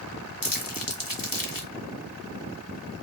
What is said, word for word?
(no speech)